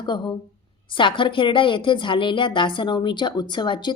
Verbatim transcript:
कहो. साखरखेर्डा येथे झालेल्या दासनवमीच्या उत्सवाची